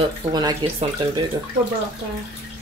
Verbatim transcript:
For when I get something bigger. What about that?